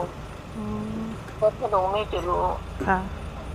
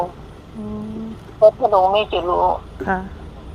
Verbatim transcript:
เพราะพระองค์ไม่จะรู้ค่ะ